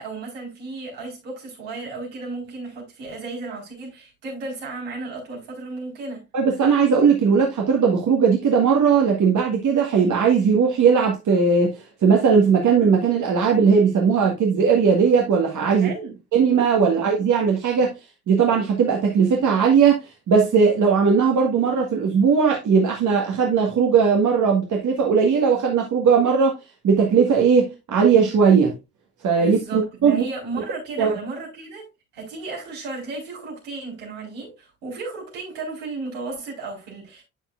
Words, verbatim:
او مثلا في ايس بوكس صغير قوي كده ممكن نحط فيه ازايز العصير تفضل ساقعه معانا لاطول فتره ممكنه. طيب بس انا عايزه اقول لك الولاد هترضى بالخروجه دي كده مره، لكن بعد كده هيبقى عايز يروح يلعب في في مثلا في مكان من مكان الالعاب اللي هي بيسموها كيدز اريا ديت، ولا عايز حلو. سينما، ولا عايز يعمل حاجه. دي طبعا هتبقى تكلفتها عاليه، بس لو عملناها برضو مره في الاسبوع يبقى احنا اخدنا خروجه مره بتكلفه قليله، واخدنا خروجه مره بتكلفه ايه عاليه شويه. فيبقى بالظبط، فهي مره كده ولا مره كده هتيجي اخر الشهر تلاقي في خروجتين كانوا عاليين وفي خروجتين كانوا في المتوسط او في